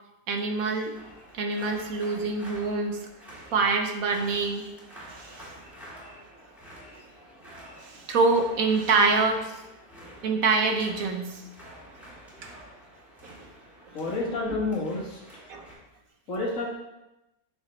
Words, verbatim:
animal animals losing homes, fires burning through entire entire regions. Forests are the most. Forests are